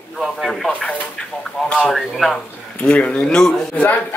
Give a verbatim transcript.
You over there fuck Caleb smoking all night, you know? Yeah, they knew.